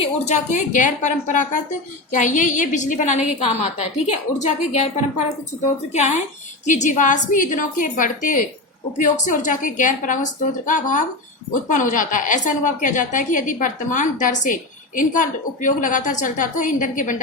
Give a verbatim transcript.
ऊर्जा के गैर परंपरागत क्या ये ये बिजली बनाने के काम आता है। ठीक है, ऊर्जा के गैर परंपरागत स्रोत क्या है कि जीवाश्मी ईंधनों के बढ़ते उपयोग से ऊर्जा के गैर परंपरागत स्रोत का अभाव उत्पन्न हो जाता है। ऐसा अनुभव किया जाता है कि यदि वर्तमान दर से इनका उपयोग लगातार चलता तो ईंधन के भंडार